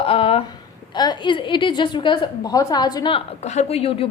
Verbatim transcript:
it is just because बहुत आज ना हर कोई यूट्यूबर